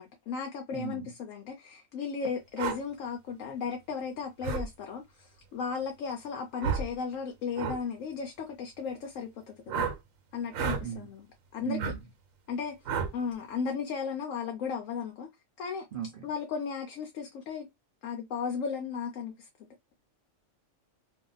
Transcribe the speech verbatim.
నాకప్పుడు హ్మ్. ఏమనిపిస్తదంటే, వీళ్ళు రెజ్యూమ్ కాకుండా డైరెక్ట్ ఎవరైతే అప్లై చేస్తారో, వాళ్ళకి అసలు ఆ పని చేయగలరా లేదా అనేది జస్ట్ ఒక టెస్ట్ పెడితే సరిపోతది కదా! అన్నట్టు హ్మ్. అనిపిస్తదనమాట. అందరికి. హ్మ్. అంటే హ్మ్. అందరిని చేయాలన్నా వాళ్ళకి గూడా అవ్వదనుకో. కానీ ఓకే. వాళ్ళు కొన్ని యాక్షన్స్ తీసుకుంటే అది పాసిబుల్ అని నాకనిపిస్తది.